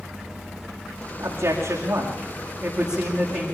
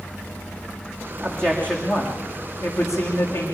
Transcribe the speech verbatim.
Objection one. It would seem that a